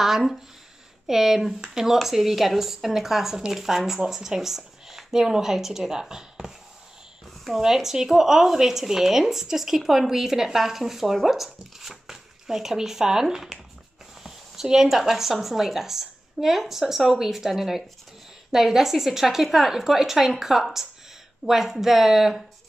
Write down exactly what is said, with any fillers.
fan. Um, and lots of the wee girls in the class have made fans lots of times, so they'll know how to do that. Alright, so you go all the way to the end, just keep on weaving it back and forward, like a wee fan. So you end up with something like this. Yeah, so it's all weaved in and out. Now this is the tricky part, you've got to try and cut with the